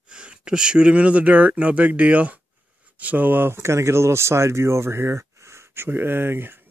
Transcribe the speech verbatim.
just shoot him into the dirt, no big deal. So uh, kind of get a little side view over here. Show you egg.